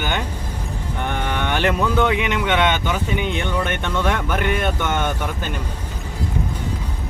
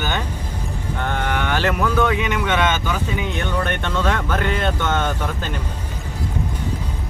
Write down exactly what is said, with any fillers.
ಅಲ್ಲಿ ಮುಂದೆ ಹೋಗಿ ನಿಮ್ಗೆ ತೋರಿಸ್ತೀನಿ ಎಲ್ಲಿ ರೋಡ್ ಐತೆ ಅನ್ನೋದ ಬರ್ರಿ ತೋರಿಸ್ತೇನೆ ನಿಮ್ಗೆ.